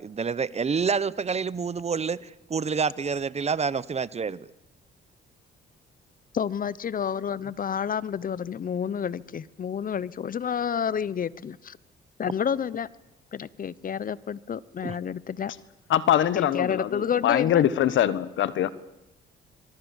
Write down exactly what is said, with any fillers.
ഇന്നലത്തെ എല്ലാ ദിവസത്തെ കളിയിലും മൂന്ന് ബോളിൽ കൂടുതൽ Karthik എറിഞ്ഞിട്ടില്ല. Man of the match ആയിരുന്നു. തൊമ്മാച്ചിയുടെ ഓവർ വന്നപ്പോ ആളാം പ്രതി പറഞ്ഞു മൂന്ന് കളിക്ക് മൂന്ന് കളിക്ക് ഒരു നാറിയും കേട്ടില്ല. സങ്കടമൊന്നുമില്ല. പിന്നെ കെ കെ ആർ കപ്പെടുത്തു, മേലാൻ എടുത്തില്ല. എടുത്തത് കൊണ്ട് ഭയങ്കര ഡിഫറൻസ് ആയിരുന്നു കാർത്തിക.